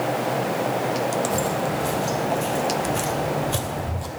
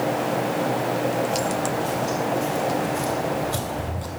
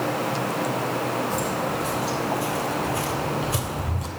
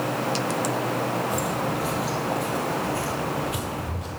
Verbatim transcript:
(no speech)